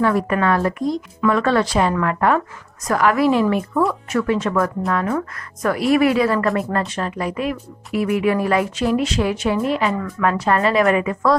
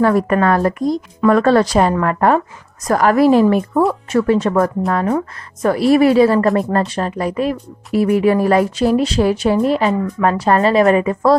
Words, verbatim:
వేసిన విత్తనాలకి మొలకలు వచ్చాయన్నమాట. సో అవి నేను మీకు చూపించబోతున్నాను. సో ఈ వీడియో కనుక మీకు నచ్చినట్లయితే ఈ వీడియోని లైక్ చేయండి, షేర్ చేయండి. అండ్ మన ఛానల్ ఎవరైతే ఫస్ట్